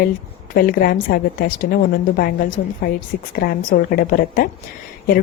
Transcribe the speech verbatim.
Twelve grams ಆಗುತ್ತೆ ಅಷ್ಟೇ. ಒಂದೊಂದು ಬ್ಯಾಂಗಲ್ಸ್ ಒಂದು ಫೈವ್ ಸಿಕ್ಸ್ ಗ್ರಾಮ್ಸ್ ಒಳಗಡೆ ಬರುತ್ತೆ. ಎರಡು